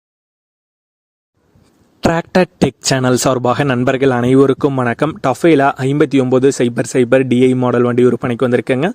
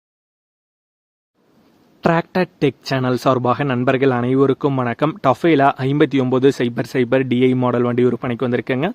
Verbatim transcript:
Tractor tech channel சார்பாக நண்பர்கள் அனைவருக்கும் வணக்கம். டஃபேலா ஐம்பத்தி ஒம்பது சைபர் சைபர் டிஐ மாடல் வண்டி விற்பனைக்கு வந்திருக்கேங்க.